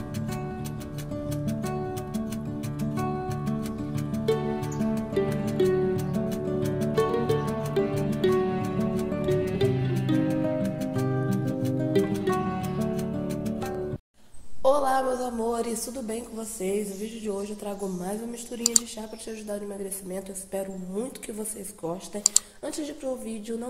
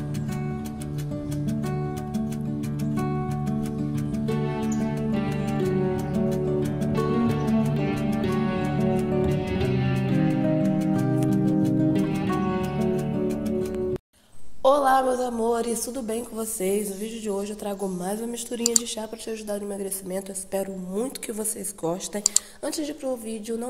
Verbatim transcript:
Olá, meus amores, tudo bem com vocês? No vídeo de hoje eu trago mais uma misturinha de chá para te ajudar no emagrecimento. Eu espero muito que vocês gostem. Antes de ir pro vídeo, não